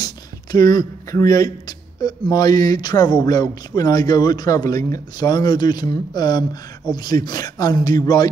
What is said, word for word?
to create my travel vlogs when I go travelling. So I'm going to do some, um, obviously, Andy Wright